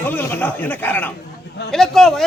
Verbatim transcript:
சொல்லுங்க என்ன காரணம்? இலக்கோ